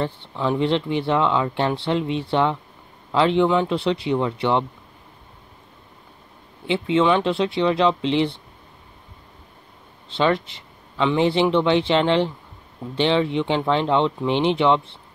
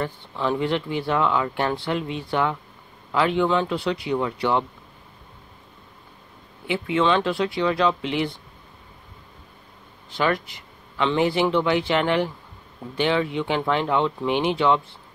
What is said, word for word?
on visit visa or cancel visa, or you want to switch your job. If you want to switch your job, please search Amazing Dubai channel. There you can find out many jobs